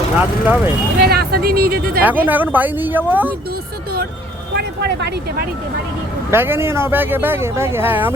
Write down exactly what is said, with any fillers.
না তুললে হবে রাস্তা দিয়ে নিয়ে যেতে চাই এখন এখন বাড়ি নিয়ে যাবো দুশো তোর পরে পরে বাড়িতে বাড়িতে বাড়ি নিয়ে ব্যাগে নিয়ে নাও ব্যাগে ব্যাগে ব্যাগে হ্যাঁ